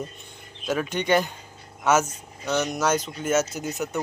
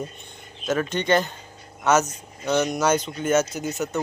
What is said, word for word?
तर ठीक आहे, आज नाही सुकली आजच्या दिवसात